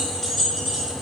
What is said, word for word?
(no speech)